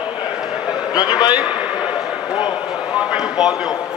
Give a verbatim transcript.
ਜੋਜੀ ਬਾਈ ਉਹ ਮੈਨੂੰ ਬਾਲ ਦਿਓ